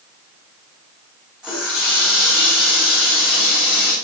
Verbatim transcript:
(no speech)